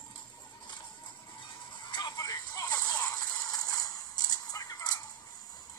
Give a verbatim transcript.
Company, twelve o'clock. Take him out.